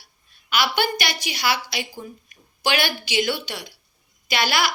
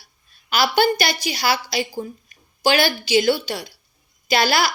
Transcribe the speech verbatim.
आपण त्याची हाक ऐकून पळत गेलो तर त्याला